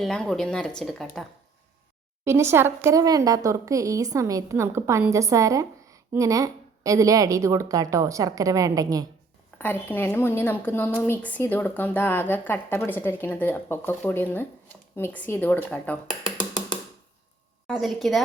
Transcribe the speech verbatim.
എല്ലാം കൂടി ഒന്ന് അരച്ചെടുക്കാം കേട്ടോ. പിന്നെ ശർക്കര വേണ്ടാത്തവർക്ക് ഈ സമയത്ത് നമുക്ക് പഞ്ചസാര ഇങ്ങനെ ഇതിൽ ആഡ് ചെയ്ത് കൊടുക്കാം കേട്ടോ, ശർക്കര വേണ്ടെങ്കിൽ. അരക്കുന്നതിന് മുന്നേ നമുക്കിന്നൊന്ന് മിക്സ് ചെയ്ത് കൊടുക്കാം. ഇത് ആകെ കട്ട പിടിച്ചിട്ടിരിക്കുന്നത്, അപ്പോൾ ഒക്കെ കൂടി ഒന്ന് മിക്സ് ചെയ്ത് കൊടുക്കാം കേട്ടോ. അതിലേക്ക് ഇതാ